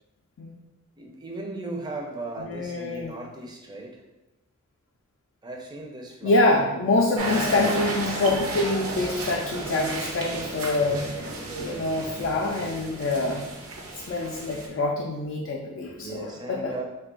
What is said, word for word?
E- Even you have uh, this in the Northeast, right? I've seen this flower. Yeah, most of these countries, tropical based countries, have this kind of uh, you know flower, and uh, smells like rotten meat, I believe. Yes, So, and uh,